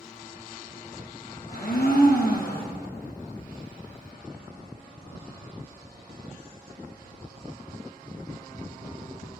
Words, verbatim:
(no speech)